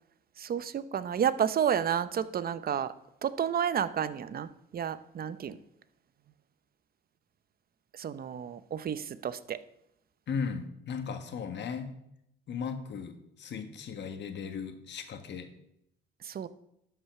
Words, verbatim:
そうしようかな。やっぱそうやな。ちょっとなんか、整えなあかんやな。いや、なんていうん、その、オフィスとして。うん。なんかそうね。うまくスイッチが入れれる仕掛けそう。